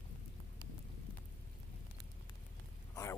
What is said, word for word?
All right,